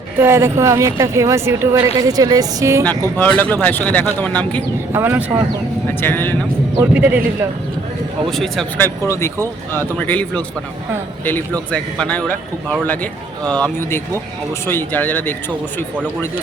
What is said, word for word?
তো দেখো আমি একটা ফেমাস ইউটিউবারের কাছে চলে এসেছি। না খুব ভালো লাগলো ভাইয়ের সঙ্গে দেখা। তোমার নাম কি? আমার নাম সমর্পণ। আর চ্যানেলের নাম? Arpita daily blog. অবশ্যই সাবস্ক্রাইব করো, দেখো। তোমরা ডেইলি ব্লগস বানাও? হ্যাঁ, ডেইলি ব্লগস এক বানায় ওরা, খুব ভালো লাগে, আমিও দেখবো। অবশ্যই যারা যারা দেখছো অবশ্যই ফলো করে দিও।